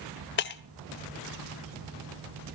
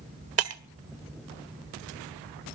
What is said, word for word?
(no speech)